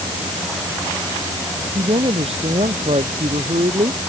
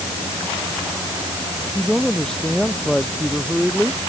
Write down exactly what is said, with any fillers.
Dominic, can you answer, Peter, hurriedly?